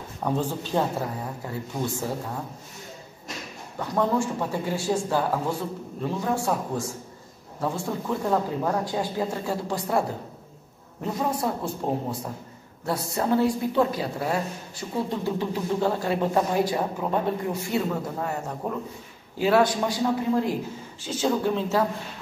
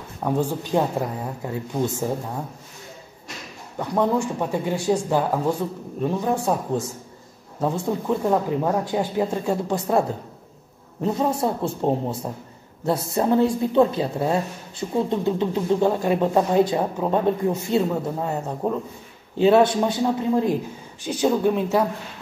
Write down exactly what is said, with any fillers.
Am văzut piatra aia care e pusă, da? Acum nu știu, poate greșesc, dar am văzut, eu nu vreau să acuz, dar am văzut în curte la primar aceeași piatră ca după stradă. Eu nu vreau să acuz pe omul ăsta, dar seamănă izbitor piatra aia și cu duc-duc-duc-duc ăla care bătea pe aici, probabil că e o firmă din aia de acolo, era și mașina primăriei. Și ce rugăminte am?